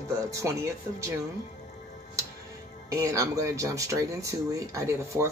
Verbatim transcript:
the twentieth of June. And I'm going to jump straight into it. I did a four